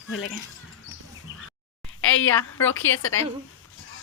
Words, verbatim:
ভয় লাগে এয়া ৰখি আছে তাই